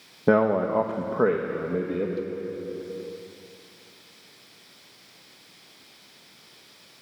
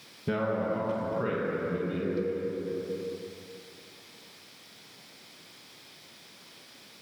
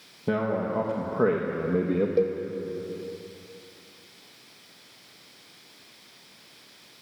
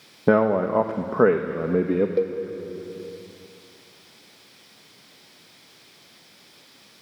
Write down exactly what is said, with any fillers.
Now I often pray that I may be able to